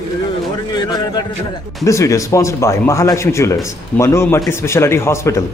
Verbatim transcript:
This video is sponsored by Mahalakshmi Jewelers, Mano Multi Speciality Hospital,